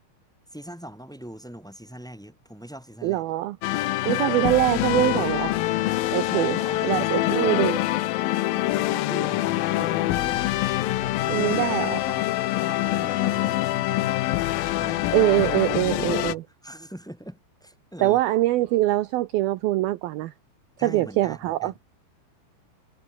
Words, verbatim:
ซีซั่นสองต้องไปดูสนุกกว่าซีซั่นแรกเยอะผมไม่ชอบซีซั่นแรหรกอไม่ชอบซีซั่นแรกชอบเรื่องสองเหรอโอเครอเสร็จที่ดูดูไม่ได้เหรอเออเออเออเออเออแต่ว่าอันเนี้ยจริงๆแล้วชอบเกมออฟโทนมากกว่านะถ้าใช่เปรียบเหมือนเทียบกันกับเขาเหมือนกัเอาน